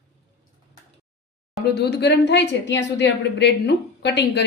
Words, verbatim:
આપણું દૂધ ગરમ થાય છે ત્યાં સુધી આપણે બ્રેડનું કટિંગ કરી